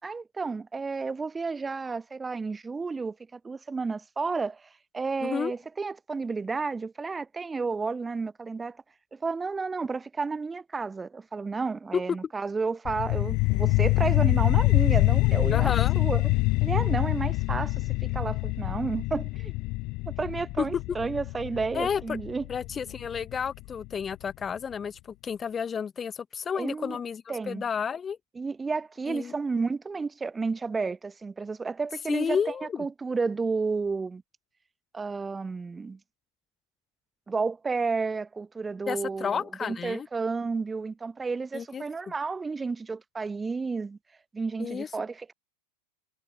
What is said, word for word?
Ah, então, eh, eu vou viajar, sei lá, em julho, ficar duas semanas fora, Uhum. eh, você tem a disponibilidade? Eu falei: "Ah, tenho", eu olho lá no meu calendário, tal. Ele falou: "Não, não, não, pra ficar na minha casa". Eu falo: "Não, eh, no caso eu fa eu você traz o animal na minha, não eu ir na Aham. sua". Ele: "Ah, não, é mais fácil, você fica lá". Eu falei: "Não". Pra mim é tão estranha essa ideia, É, assim, por de pra ti, assim, é legal que tu tem a tua casa, né, mas, tipo, quem tá viajando tem essa opção, ainda Eu economiza em tem. hospedagem E e aqui eles e são muito mente mente aberta, assim, pra essas coi até porque eles já têm a Sim! cultura do, hã, do au pair, a cultura Dessa do do troca, né. intercâmbio, então pra eles é super Isso. normal vim gente de outro país, vim gente de Isso. fora e ficar